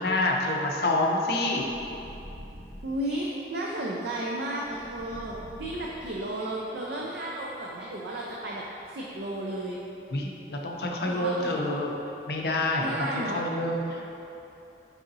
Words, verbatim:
มากเธอมาซ้อมสิอุ๊ยน่าสนใจมากอะเธอวิ่งแบบกี่โลเราเราเริ่มห้าโลก่อนไหมหรือว่าเราจะไปแบบสิบโลเลยวิเราต้องค่อยๆเริ่มเธอไม่ได้เราต้องค่อยๆเริ่ม